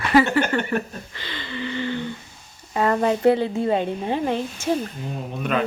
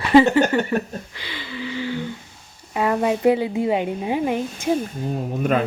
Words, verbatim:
આ અમારી પેલી દિવાળી ના હે ને ઈ છે ને